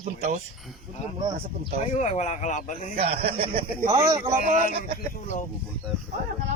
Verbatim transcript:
Puntaos? Huwag mo sa puntaos. Ay, wala kalaban. Ah, kalaban.